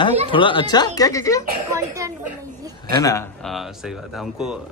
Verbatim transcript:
हाँ थोड़ा अच्छा क्या क्या क्या कंटेंट बनाइए है ना। हाँ सही बात है, हमको